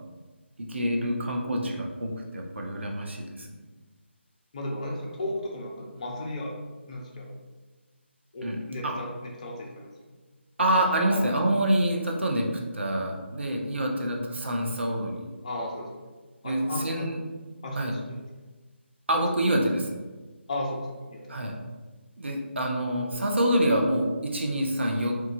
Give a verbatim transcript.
行ける観光地が多くてやっぱり羨ましいですね。ま、でもあれですよね、東北とかもなんか祭りが同じ時期あお、うん。ねぷたあ、ねぷた祭りとかありますよね。ああ、ありますね。青森だとねぷたで、岩手だとさんさ踊り。ああ、そうですよね。あ、で、あ、あ、せんあ、ちょっはい。とじゃないですか。あ、僕岩手です。ああ、そうかそうか、岩手か。はい。で、あの、さんさ踊りはもういちにさんよ